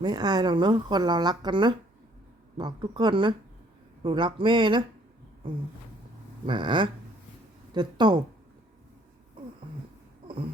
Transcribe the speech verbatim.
ไม่อายหรอกเนาะคนเรารักกันนะบอกทุกคนนะหนูรักแม่นะหมาจะตบ